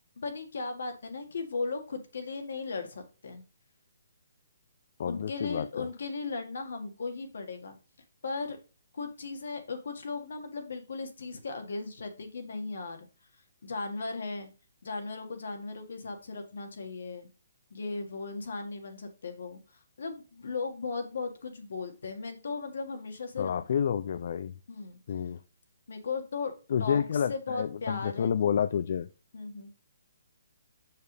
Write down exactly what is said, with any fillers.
बनी क्या बात है ना कि वो लोग खुद के लिए नहीं लड़ सकते हैं। ऑब्वियस उनके सी लिए बात है। उनके लिए लड़ना हमको ही पड़ेगा। पर कुछ चीजें, कुछ लोग ना मतलब बिल्कुल इस चीज के अगेंस्ट रहते कि नहीं यार, जानवर है, जानवरों को जानवरों के हिसाब से रखना चाहिए, ये वो इंसान नहीं बन सकते वो, मतलब लोग बहुत बहुत कुछ बोलते हैं। मैं तो मतलब हमेशा से, काफी लोग हैं भाई। हम्म, हम्म। मेरे को तो तुझे क्या डॉग्स से लगता है, बहुत मतलब प्यार जैसे है। मैंने बोला तुझे, हम्म हम्म